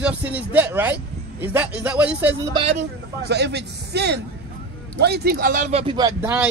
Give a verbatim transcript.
of sin is death, right? Is that is that what it says in the Bible? So if it's sin, why do you think a lot of our people are dying?